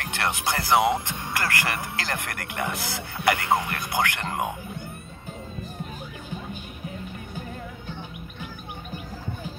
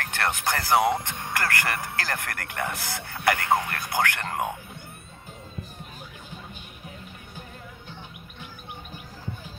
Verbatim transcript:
Pictures présente Clochette et la Fée des Glaces. À découvrir prochainement.